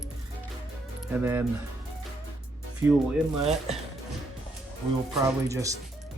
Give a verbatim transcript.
And then fuel inlet, we will probably just